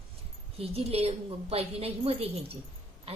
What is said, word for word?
ही जी ले पायपिना ही मध्ये घ्यायची